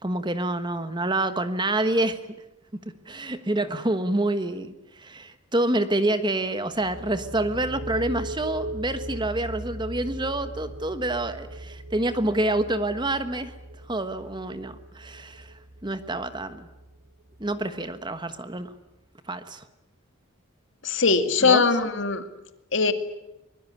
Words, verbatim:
Como que no, no, no hablaba con nadie. Era como muy... Todo me tenía que, o sea, resolver los problemas yo, ver si lo había resuelto bien yo, todo, todo me daba... Tenía como que autoevaluarme, todo. Uy, no. No estaba tan... No prefiero trabajar solo, no. Falso. Sí, yo... ¿Vos? Eh...